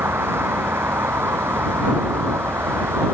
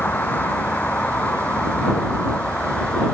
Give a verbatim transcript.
(no speech)